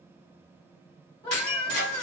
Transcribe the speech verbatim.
(no speech)